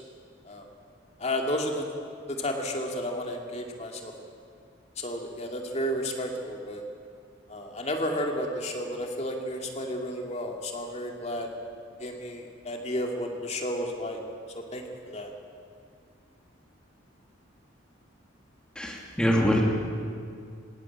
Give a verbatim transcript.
Um, uh, those are the, the type of shows that I want to engage myself in. So yeah, that's very respectable. But uh, I never heard about this show, but I feel like you explained it really well. So I'm very glad you gave me an idea of what the show was like. So thank you for that. You're welcome.